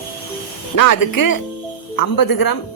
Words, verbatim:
நான் அதுக்கு ஐம்பது கிராம்